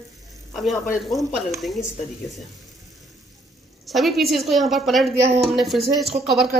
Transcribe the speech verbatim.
अब यहाँ पर इसको हम पलट देंगे इस तरीके से। सभी पीसेस को यहाँ पर पलट दिया है हमने। फिर से इसको कवर कर